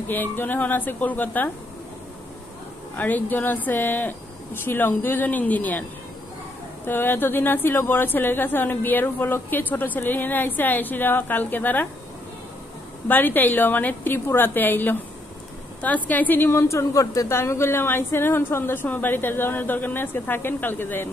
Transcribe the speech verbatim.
একজন এখন আছে কলকাতা আর একজন আছে শিলং, দুইজন ইঞ্জিনিয়ার। তো এতদিন আসিল বড় ছেলের কাছে, মানে বিয়ের উপলক্ষে ছোট ছেলে এখানে আইসে, আইসিরা কালকে তারা বাড়িতে আইলো, মানে ত্রিপুরাতে আইলো। তো আজকে আইসে নিমন্ত্রণ করতে, তো আমি বললাম আইসেন এখন সন্ধ্যার সময় বাড়িতে যাওয়ানোর দরকার নেই, আজকে থাকেন, কালকে যাই।